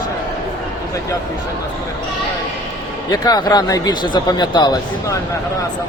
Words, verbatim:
Дуже дякую, що нас перемагають. Яка гра найбільше запам'яталась? Фінальна гра.